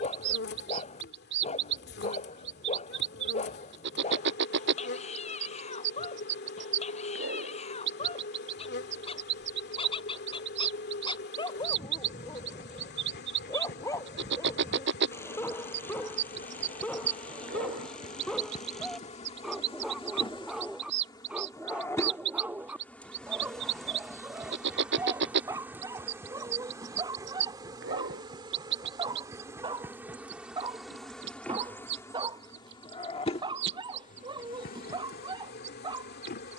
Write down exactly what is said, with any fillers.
(no speech)